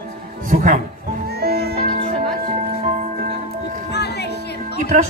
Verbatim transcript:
Słuchamy. I proszę.